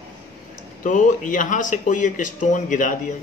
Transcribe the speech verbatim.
तो यहाँ से कोई एक स्टोन गिरा दिया